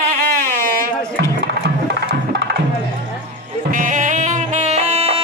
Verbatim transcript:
(no speech)